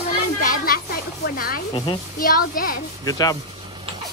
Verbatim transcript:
Went in bed last night before nine. Mm-hmm. We all did. Good job.